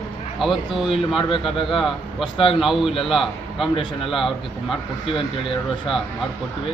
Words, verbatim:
ಅವತ್ತು ಇಲ್ಲಿ ಮಾಡಬೇಕಾದಾಗ ಹೊಸದಾಗಿ ನಾವು ಇಲ್ಲೆಲ್ಲ ಅಕಾಮಿಡೇಷನ್ ಎಲ್ಲ ಅವ್ರಿಗೆ ಮಾಡಿಕೊಡ್ತೀವಿ ಅಂತೇಳಿ ಎರಡು ವರ್ಷ ಮಾಡಿಕೊಡ್ತೀವಿ.